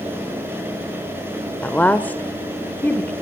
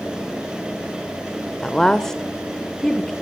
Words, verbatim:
At last, he became